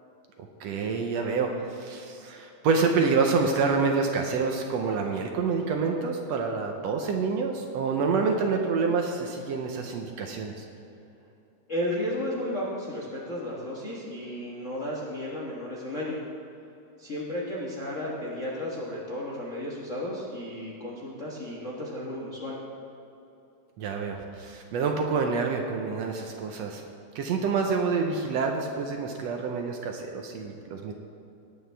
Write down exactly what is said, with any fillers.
Okey, ya veo. ¿Puede ser peligroso mezclar remedios caseros como la miel con medicamentos para la tos en niños? ¿O normalmente no hay problemas si se siguen esas indicaciones? El riesgo es muy bajo si respetas las dosis y no das miel a menores de un año. Siempre hay que avisar al pediatra sobre todos los remedios usados y consulta si notas algo inusual. Ya veo. Me da un poco de nervio combinar esas cosas. ¿Qué síntomas debo de vigilar después de mezclar remedios caseros y los